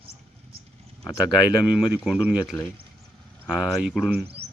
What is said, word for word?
आता गाईला मी मध्ये कोंडून घेतलं आहे. हा इकडून